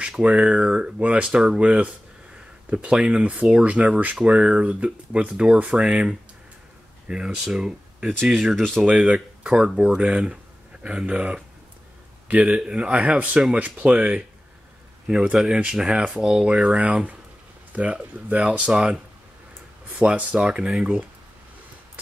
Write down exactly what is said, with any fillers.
square. What I started with, the plane and the floor is never square the, with the door frame. You know, so it's easier just to lay the cardboard in and uh, get it. And I have so much play, you know, with that inch and a half all the way around the, the outside, flat stock and angle.